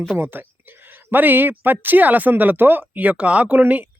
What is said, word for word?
అంతమవుతాయి. మరి పచ్చి అలసందలతో ఈ యొక్క ఆకులని